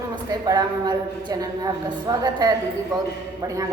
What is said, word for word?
नमस्ते, प्रणाम। हमारे यूट्यूब चैनल में आपका स्वागत है। दीदी बहुत बढ़िया